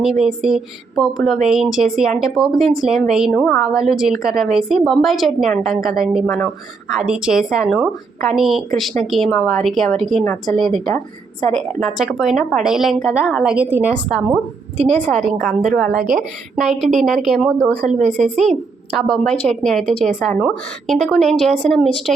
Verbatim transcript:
అన్నీ వేసి పోపులో వేయించేసి, అంటే పోపు దినుసులు ఏం వేయను, ఆవాలు జీలకర్ర వేసి బొంబాయి చట్నీ అంటాం కదండి మనం, అది చేశాను. కానీ కృష్ణకి మా వారికి ఎవరికి నచ్చలేదుట. సరే నచ్చకపోయినా పడేయలేం కదా, అలాగే తినేస్తాము. తినేసారు ఇంక అందరూ. అలాగే నైట్ డిన్నర్కి ఏమో దోశలు వేసేసి ఆ బొంబాయి చట్నీ అయితే చేశాను. ఇంతకు నేను చేసిన మిస్టేక్